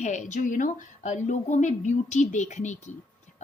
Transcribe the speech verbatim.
है जो you know लोगों में ब्यूटी देखने की,